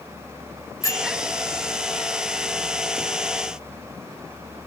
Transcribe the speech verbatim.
(no speech)